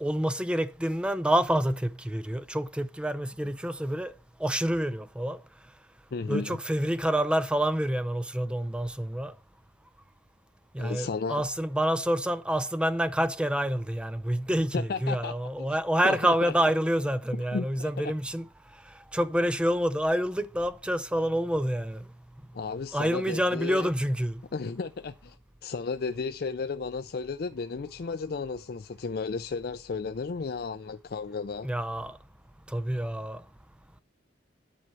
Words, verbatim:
olması gerektiğinden daha fazla tepki veriyor. Çok tepki vermesi gerekiyorsa bile aşırı veriyor falan. Böyle çok fevri kararlar falan veriyor hemen o sırada ondan sonra. Yani sana... Aslı'nı bana sorsan Aslı benden kaç kere ayrıldı yani bu değil ki. Yani o, o her kavgada ayrılıyor zaten yani. O yüzden benim için çok böyle şey olmadı. Ayrıldık ne yapacağız falan olmadı yani. Abi ayrılmayacağını dediği... biliyordum çünkü. Sana dediği şeyleri bana söyledi. Benim içim acıdı anasını satayım. Öyle şeyler söylenir mi ya anlık kavgada? Ya tabii ya.